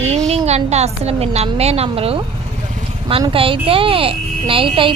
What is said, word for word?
Evening అంటే అసలు మీరు నమ్మే నమ్మరు. మనకైతే నైట్